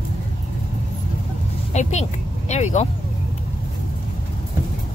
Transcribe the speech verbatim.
Hey, Pink. There you go.